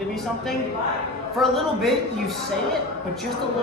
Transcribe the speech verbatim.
Give me something. For a little bit, you say it, but just a little.